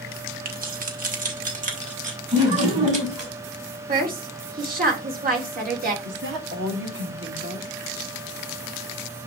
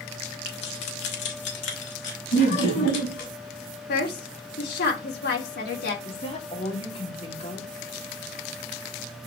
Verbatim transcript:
First, he shot his wife Cedar dead. Is that all you can think of?